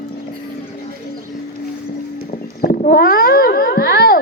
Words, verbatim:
Wow! Wow!